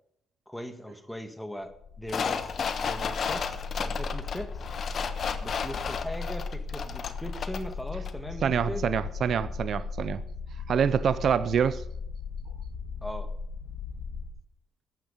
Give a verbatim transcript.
كويس او مش كويس، هو there is بس مش حاجه بتكتب description خلاص تمام. ثانيه واحده ثانيه واحده ثانيه واحده ثانيه واحده ثانيه واحده هل انت بتعرف تلعب بزيروس؟ اه